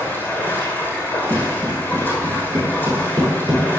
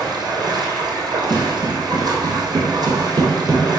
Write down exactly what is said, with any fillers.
(no speech)